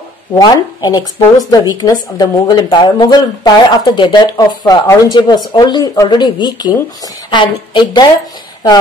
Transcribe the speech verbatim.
one and expose the weakness of the Mughal Empire. Mughal Empire after the death of uh, Aurangzeb was already, already weakening, and it there